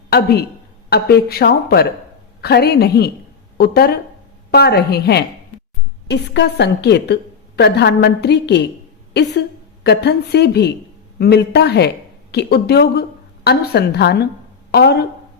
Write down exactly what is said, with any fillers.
अभी अपेक्षाओं पर खरे नहीं उतर पा रहे हैं। इसका संकेत प्रधानमंत्री के इस कथन से भी मिलता है कि उद्योग, अनुसंधान और